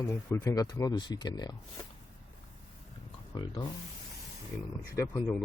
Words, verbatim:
뭐 볼펜 같은 거 넣을 수 있겠네요. 컵홀더, 여기는 뭐 휴대폰 정도